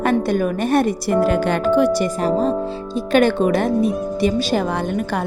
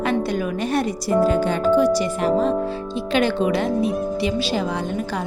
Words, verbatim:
అంతలోనే హరిశ్చంద్ర ఘాట్కి వచ్చేసామా. ఇక్కడ కూడా నిత్యం శవాలను కాల్